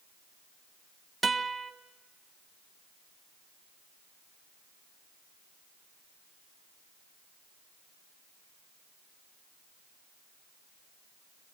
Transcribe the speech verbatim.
(no speech)